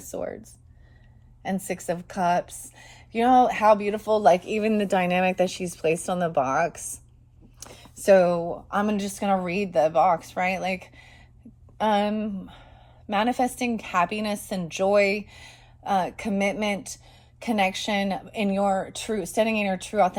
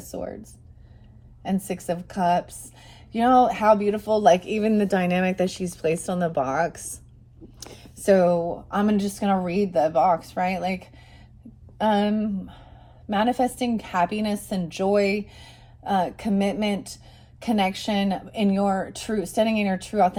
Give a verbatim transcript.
Swords and Six of Cups. You know how beautiful, like even the dynamic that she's placed on the box. So I'm just going to read the box, right? Like, um, manifesting happiness and joy, uh, commitment, connection in your true, standing in your true authenticity.